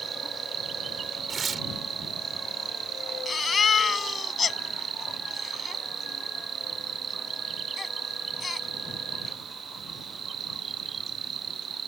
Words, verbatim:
(no speech)